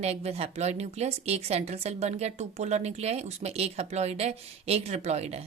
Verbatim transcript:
egg with haploid nucleus, एक central cell बन गया टू पोलर न्यूक्लियाई, उसमें एक हैप्लॉइड है एक ट्रिप्लॉइड है,